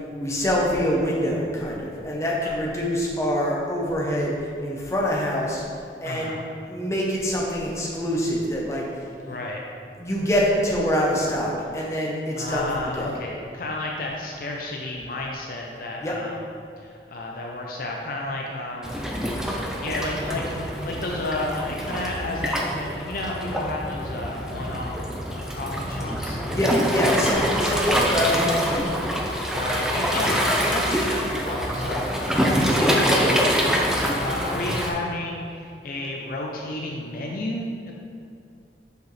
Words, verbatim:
We sell via window, kind of, and that can reduce our overhead in front of house and make it something exclusive that, like, right. you get it until we're out of stock, and then it's done uh, for the day. Okay, kind of like that scarcity mindset that yep. uh, uh, that works out. Kind of like, um, yeah, like like like those uh, like kind of as you know, people have those uh, um, yeah, yeah.